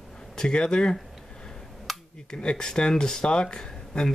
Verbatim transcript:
together. You can extend the stock and